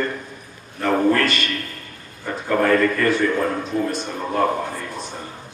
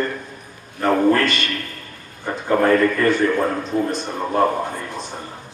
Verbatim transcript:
na uishi katika maelekezo ya Bwana Mtume sallallahu alaihi wasallam.